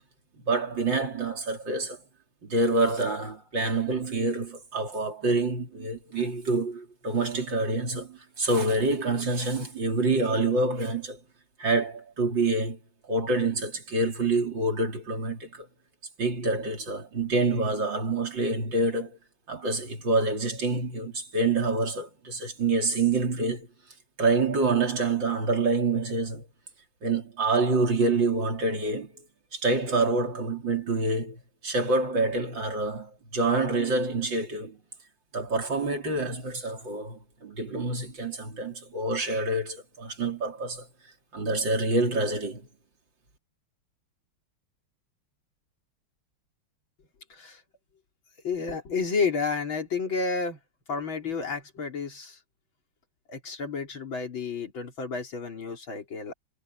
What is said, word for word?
But beneath the surface, there was the planable fear of appearing weak to domestic audience. So very consistent, every olive branch had to be uh, quoted in such carefully worded diplomatic speak that its uh, intent was almost intended. Uh, plus it was existing. You spend hours dissecting a single phrase, trying to understand the underlying message when all you really wanted a straightforward commitment to a shepherd battle or a joint research initiative. The performative aspects of uh, diplomacy can sometimes overshadow its functional purpose, and that's a real tragedy. Yeah, is it? And I think a formative aspect is extra by the twenty-four by seven news cycle.